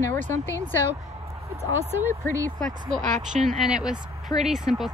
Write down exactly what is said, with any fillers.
snow or something. So it's also a pretty flexible option, and it was pretty simple